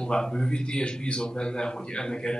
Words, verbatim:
Tovább bővíti, és bízok benne, hogy ennek